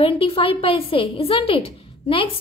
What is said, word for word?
seventy-five paise, isn't it? Next,